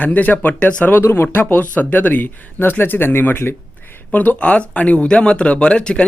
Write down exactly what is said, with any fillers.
खानदेशच्या पट्ट्यात सर्वदूर मोठा पाऊस सध्या तरी नसल्याचे त्यांनी म्हटले, परंतु आज आणि उद्या मात्र बऱ्याच ठिकाणी